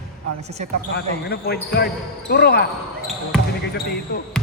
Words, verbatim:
Ah, nagsiset up na. Ah, ito, point guard. Turo ka. Ito, binigay sa Tito.